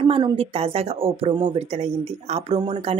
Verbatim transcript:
Cinema నుండి తాజాగా ఓ promo విడుదలయ్యింది. ఆ ప్రోమోను కానీ